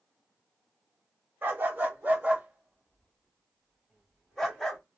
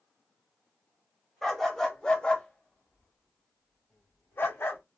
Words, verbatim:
(no speech)